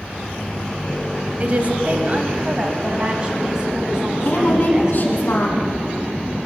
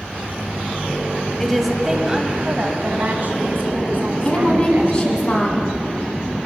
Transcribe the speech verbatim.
It is a thing unheard of that actually is on camera. She's not.